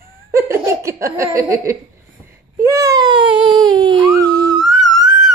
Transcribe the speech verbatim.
Where'd it go? Yay!